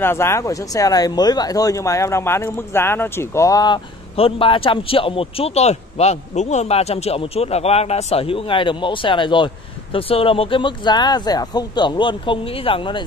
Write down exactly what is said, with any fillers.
Là giá của chiếc xe này mới vậy thôi, nhưng mà em đang bán cái mức giá nó chỉ có hơn ba trăm triệu một chút thôi. Vâng, đúng hơn ba trăm triệu một chút là các bác đã sở hữu ngay được mẫu xe này rồi. Thực sự là một cái mức giá rẻ không tưởng luôn, không nghĩ rằng nó lại